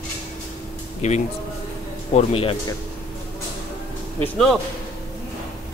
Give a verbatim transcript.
giving four milliampere. Vishnu.